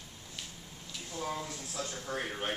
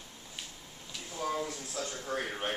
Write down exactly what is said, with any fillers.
People are always in such a hurry to write